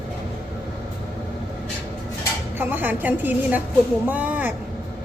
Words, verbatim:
ทำอาหารแคนทีนนี่นะปวดหัวมาก